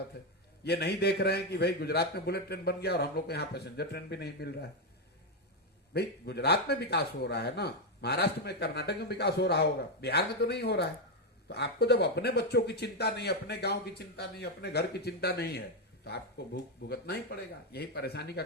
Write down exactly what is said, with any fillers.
ये नहीं देख रहे हैं कि भाई गुजरात में बुलेट ट्रेन बन गया और हम लोग को यहाँ पैसेंजर ट्रेन भी नहीं मिल रहा है। भाई गुजरात में विकास हो रहा है ना, महाराष्ट्र में, कर्नाटक में विकास हो रहा होगा, बिहार में तो नहीं हो रहा है। तो आपको जब अपने बच्चों की चिंता नहीं, अपने गांव की चिंता नहीं, अपने घर की चिंता नहीं है, तो आपको भुगतना ही पड़ेगा। यही परेशानी का